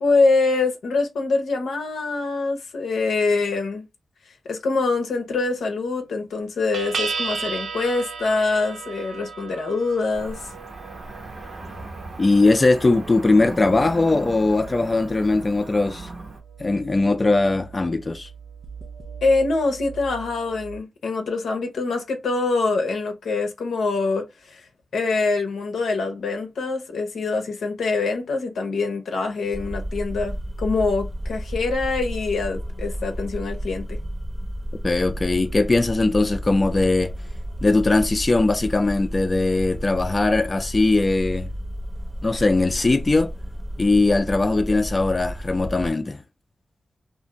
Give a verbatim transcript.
Pues responder llamadas, eh, es como un centro de salud, entonces es como hacer encuestas, eh, responder a dudas. ¿Y ese es tu, tu primer trabajo o has trabajado anteriormente en otros, en, en otros ámbitos? Eh, no, sí he trabajado en, en otros ámbitos, más que todo en lo que es como el mundo de las ventas. He sido asistente de ventas y también trabajé en una tienda como cajera y a- este, atención al cliente. Ok, ok. ¿Y qué piensas entonces como de, de tu transición básicamente de trabajar así, eh, no sé, en el sitio y al trabajo que tienes ahora remotamente?